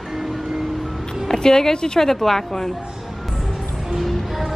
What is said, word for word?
I feel like I should try the black one.